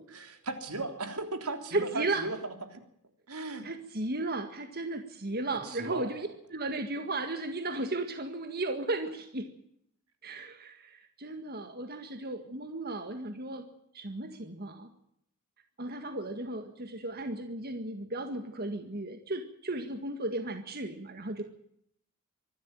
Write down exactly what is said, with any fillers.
他急了，他急了，他他急了。急了。他急了，他真的急他了。然后我就应急了。了那句话，就是“你恼羞成怒，你有问题。”真的，我当时就懵了，我想说什么情况？然后他发火了之后，就是说：“哎，你就你就你你不要这么不可理喻，就就是一个工作电话，你至于吗？”然后就